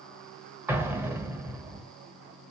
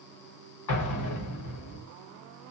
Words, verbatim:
(no speech)